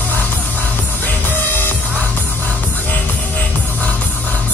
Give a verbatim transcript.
(no speech)